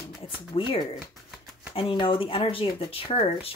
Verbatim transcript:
It's weird. And, you know, the energy of the church